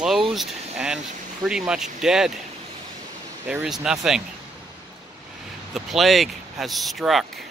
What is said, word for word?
closed and pretty much dead. There is nothing. The plague has struck